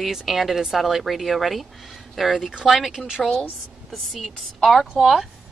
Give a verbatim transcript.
and it is satellite radio ready. There are the climate controls. The seats are cloth.